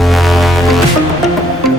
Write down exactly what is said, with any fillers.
(no speech)